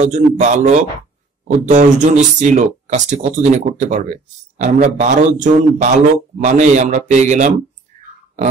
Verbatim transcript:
জন বালক ও দশ জন স্ত্রীলোক কাজটি কতদিনে করতে পারবে? আর আমরা বারো জন বালক মানে আমরা পেয়ে গেলাম